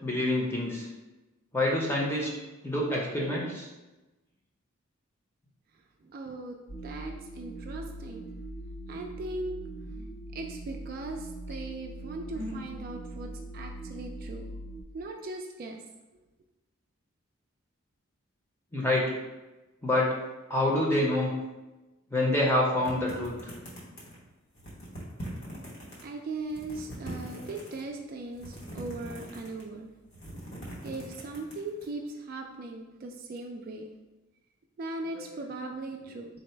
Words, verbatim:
believing things. Why do scientists do experiments? Oh, that's interesting. I think it's because they want to find out what's actually true, not just guess. Right. But how do they know when they have found the truth? I guess uh, they test things over and over. If something keeps happening the same way, then it's probably true.